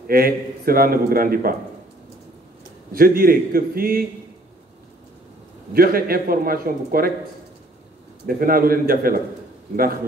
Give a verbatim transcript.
Et cela ne vous grandit pas. Je dirais que fii joxe information bu correcte defe naa lu leen jafe la ndax